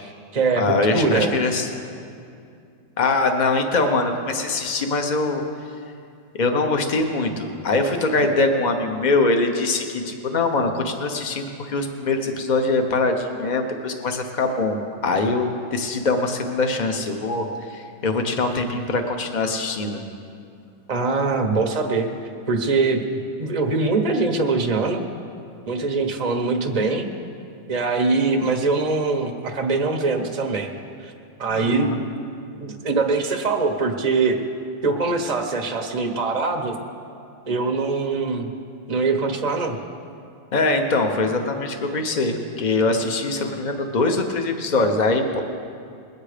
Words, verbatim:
Que é Ah, eu acho, eu acho que ele. abertura. ass- Ah, não, então, mano, eu comecei a assistir, mas eu. Eu não gostei muito. Aí eu fui trocar ideia com um amigo meu, ele disse que, tipo, não, mano, continua assistindo porque os primeiros episódios é paradinho mesmo, depois começa a ficar bom. Aí eu decidi dar uma segunda chance. Eu vou, eu vou tirar um tempinho pra continuar assistindo. Ah, bom saber. Porque eu vi muita gente elogiando, muita gente falando muito bem, e aí, mas eu não acabei não vendo também. Aí, ainda bem que você falou, porque se eu começasse a achasse meio parado, eu não, não ia continuar, não. É, então, foi exatamente o que eu pensei. Porque eu assisti, se eu não me engano, dois ou três episódios. Aí, pô.